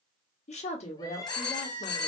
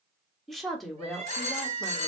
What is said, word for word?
You shall do, Will, you like my